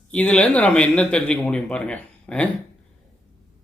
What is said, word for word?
இதிலேருந்து நம்ம என்ன தெரிஞ்சுக்க முடியும் பாருங்கள்.